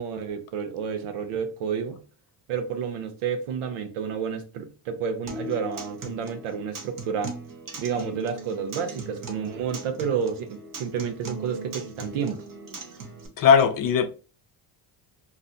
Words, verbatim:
de cro- o desarrollo de código, pero por lo menos te fundamenta una buena, estru- te puede fun- ayudar a fundamentar una estructura, digamos, de las cosas básicas, como un monta, pero si- simplemente son cosas que te quitan tiempo. Claro, y de